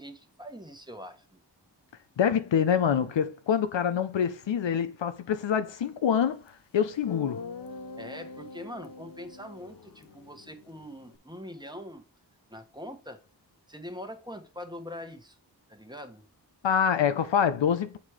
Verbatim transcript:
gente que faz isso, eu acho. Deve ter, né, mano? Porque quando o cara não precisa, ele fala, se precisar de cinco anos, eu seguro. É, porque, mano, compensa muito, tipo, você com um milhão na conta, você demora quanto pra dobrar isso, tá ligado? Ah, é o que eu falo, é doze,